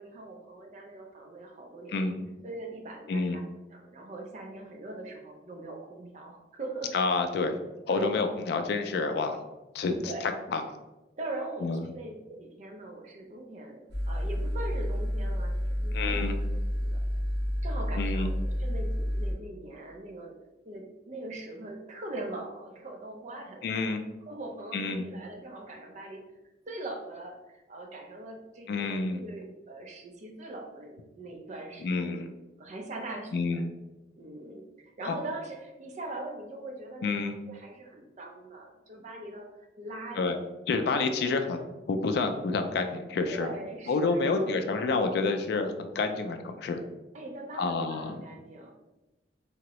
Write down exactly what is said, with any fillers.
你看我朋友家那个房子也好多年了，嗯，所以那个地板应该是要嗯。的，然后夏天很热的时候又没有空调。啊，对，欧洲没有空调真是，哇，这对。太可怕了。要不然我去嗯。那几天呢，我是冬天，呃，也不算是冬天了，也是三四嗯。月份的，正好赶上我嗯。去那几那那年那个那个那个时刻特别冷，特都怪了。嗯，和我朋友一起嗯。来的，正好赶上巴黎最冷的呃，赶上了这这个这嗯。个，呃，时期最冷的那一段时间，嗯。还下大雪。嗯。嗯，然后当时一下完了，你就会觉得那个空嗯。气还是很脏的，就是巴黎的垃对，圾就是巴黎其实很不不算不算干净，确实。对，欧洲没有几个是。城市让我觉得是很干净的城市。哎，但巴塞罗那啊。很干净。